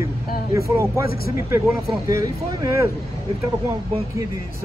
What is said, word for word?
Ele falou, quase que você me pegou na fronteira. E foi mesmo. Ele tava com uma banquinha de